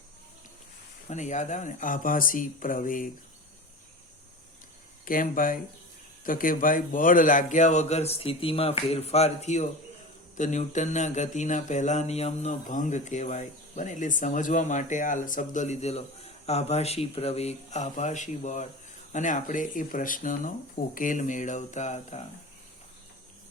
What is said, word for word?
મને યાદ આવે ને આભાસી પ્રવેગ. કેમ ભાઈ? તો કે ભાઈ બળ લાગ્યા વગર સ્થિતિમાં ફેરફાર થયો તો ન્યૂટનના ગતિના પહેલા નિયમનો ભંગ કહેવાય. બને એટલે સમજવા માટે આ શબ્દ લીધેલો, આભાસી પ્રવેગ, આભાસી બળ. અને આપણે એ પ્રશ્નનો ઉકેલ મેળવતા હતા.